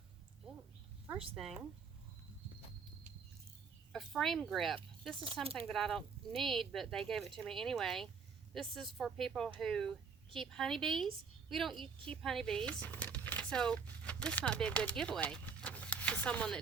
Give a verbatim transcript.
First thing, a frame grip. This is something that I don't need, but they gave it to me anyway. This is for people who keep honeybees. We don't keep honeybees, so this might be a good giveaway to someone that